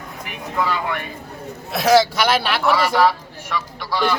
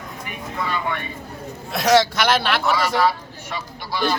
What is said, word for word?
খালায় না করতেছে শক্ত করা